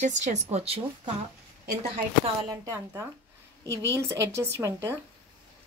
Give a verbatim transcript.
Adjust చేసుకోవచ్చు, కా ఎంత హైట్ కావాలంటే అంత. ఈ వీల్స్ అడ్జస్ట్మెంట్